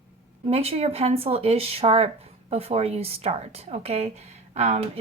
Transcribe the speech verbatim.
Make sure your pencil is sharp before you start, okay? Um,